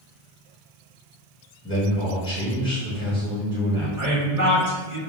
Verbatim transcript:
Then Paul changed the castle into an inn. I am not